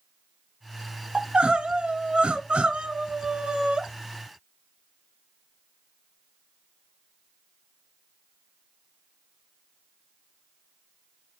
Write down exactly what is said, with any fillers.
(no speech)